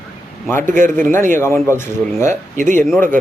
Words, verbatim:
மாற்று கருத்து இருந்தால் நீங்கள் கமெண்ட் பாக்ஸில் சொல்லுங்கள். இது என்னோட கருத்து.